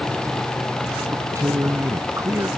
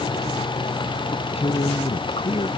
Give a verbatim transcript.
Cool.